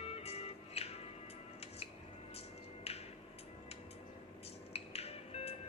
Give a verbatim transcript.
(no speech)